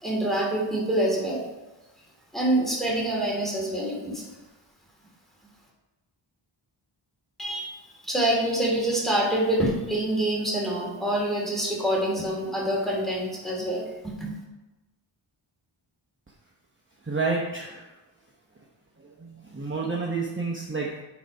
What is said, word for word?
interact with people as well, and spreading awareness as well. You can say. So, like you said, you just started with playing games and all, or you are just recording some other contents as well. Right. More than these things, like